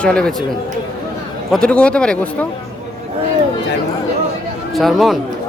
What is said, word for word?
চলে বেচবেন। কতটুকু হতে পারে গোস্ত? চার মন।